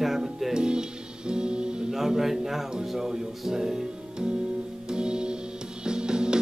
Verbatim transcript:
Have a day, but not right now is all you'll say.